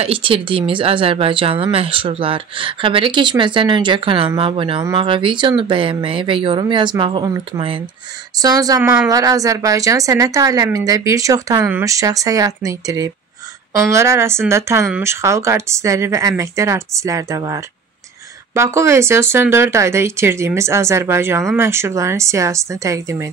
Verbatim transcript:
itirdiyimiz Azərbaycanlı məşhurlar. Xəbərə keçməzdən öncə kanalıma abunə olmağı, videonu bəyənməyi və yorum yazmağı unutmayın. Son zamanlar Azərbaycan sənət aləmində bir çox tanınmış şəxs həyatını itirib. Onlar arasında tanınmış xalq artistləri və əməkdar artistlər də var. Baku V S son dörd ayda itirdiyimiz Azərbaycanlı məşhurların siyahısını təqdim edir.